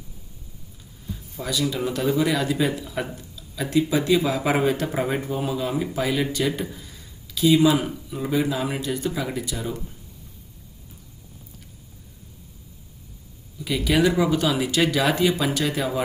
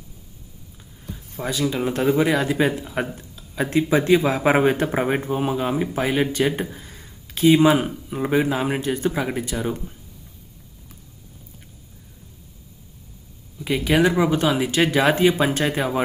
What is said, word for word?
వాషింగ్టన్లో తదుపరి అతిపెద్ద అతిపతి వ్యాపారవేత్త ప్రైవేట్ వ్యోమగామి పైలట్ జెట్ కీమన్ నలభై ఒకటి నామినేట్ చేస్తూ ప్రకటించారు. ఓకే కేంద్ర ప్రభుత్వం అందించే జాతీయ పంచాయతీ అవార్డు